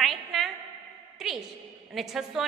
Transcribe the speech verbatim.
સાઠના ત્રીસ અને છસો